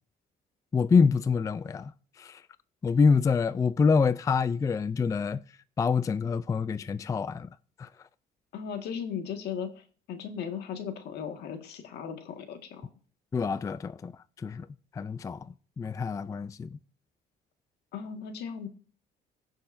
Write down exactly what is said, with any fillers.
我并不这么认为啊，我并不这么，我不认为他一个人就能把我整个朋友给全撬完了。啊，就是你就觉得反正没了他这个朋友，我还有其他的朋友这样。对啊，对啊，对啊，对啊，就是还能找没太大关系的。啊，那这样